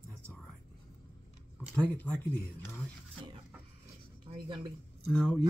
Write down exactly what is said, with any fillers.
That's all right. We'll take it like it is, right? Yeah. Are you going to be... No, you...